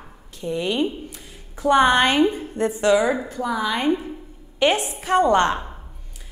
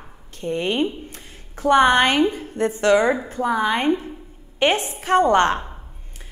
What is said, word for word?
ok? Climb, the third, climb, escalar.